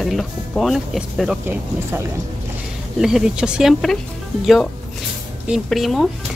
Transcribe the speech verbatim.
los cupones, espero que me salgan. Les he dicho siempre, yo imprimo